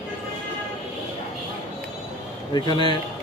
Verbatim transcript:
এখানে